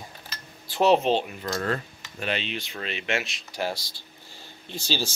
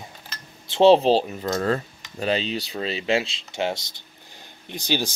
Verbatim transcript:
twelve volt inverter that I use for a bench test. You can see the